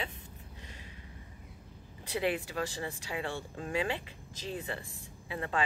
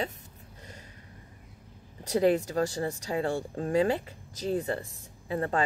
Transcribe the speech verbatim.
Today's devotion is titled Mimic Jesus, and the Bible